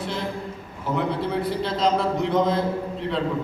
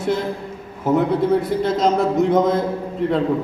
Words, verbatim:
homeopathy মেডিসিনটাকে আমরা দুইভাবে prepare করতে